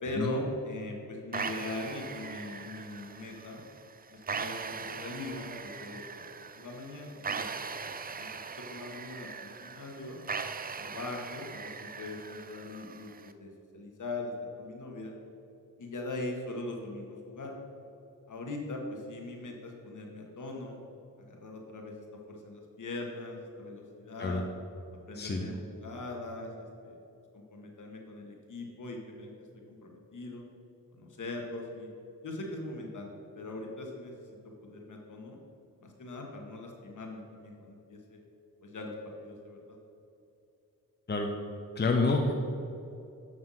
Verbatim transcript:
Pero, eh, pues, mi ideal y y mi mi meta es poder empezar el mío desde por la mañana, como un poquito por la mañana en el gimnasio, aparte, como que poder, mm, pues, eh, socializar, estar con mi novia, y ya de ahí solo los domingos jugar. Ahorita, pues sí, mi meta es ponerme a tono, agarrar otra vez esta fuerza en las piernas, esta Claro. velocidad, Sí. aprenderme jugadas, este, pues, comprometerme con el equipo y que vean que estoy comprometido, conocerlos, y yo sé que es momentáneo, pero ahorita sí necesito ponerme a tono, más que nada para no lastimarme también cuando empiece, pues, ya los partidos de verdad. Claro, claro, no